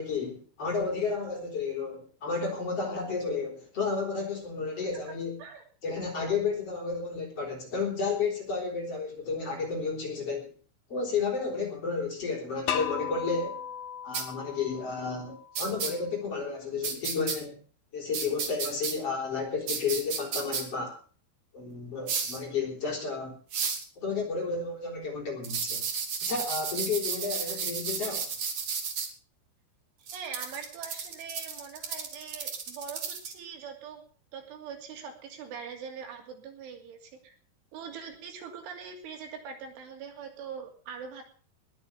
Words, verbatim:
কি আমার অধিকার আমার কাছে চলে গেল, আমার একটা ক্ষমতা আমার হাত থেকে চলে গেল, তখন আমার কথা কেউ শুনলো না। ঠিক আছে, আমি যেখানে আগে বেড়েছিলাম আমাকে তখন লেট পাঠাচ্ছে, কারণ যার বেড়েছে তো আগে বেড়েছে, আমি তুমি আগে তো নিয়ম ছিল সেটাই, তো সেইভাবে না অনেক কন্ট্রোল রয়েছে। ঠিক আছে, মানে মনে করলে মানে কি আমার তো মনে করতে খুব ভালো লাগছে যে সত্যি মানে সেই জীবনটা এবং সেই লাইফটা যদি ফিরে যেতে পারতাম আমি, বা মানে কি জাস্ট তোমাকে বলে বোঝাতে পারবো যে আমার কেমনটা মনে হচ্ছে। আচ্ছা, তুমি কি জীবনটা ফিরে যেতে চাও? হ্যাঁ, আমার তো আসলে মনে হয় যে বড় হচ্ছি যত তত হচ্ছে সবকিছু ব্যারাজালে আবদ্ধ হয়ে গিয়েছে, তো যদি ছোটকালে ফিরে যেতে পারতাম তাহলে হয়তো আরো ভালো